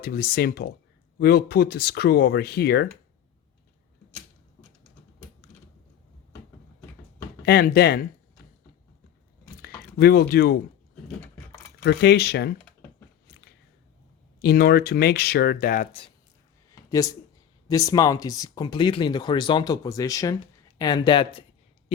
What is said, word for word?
relatively simple. We will put a screw over here, and then we will do rotation in order to make sure that this, this mount is completely in the horizontal position and that